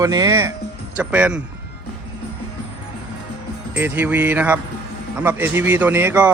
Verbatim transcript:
ตัวนี้จะเป็น เอ ที วี นะครับสำหรับ เอ ที วี ตัวนี้ก็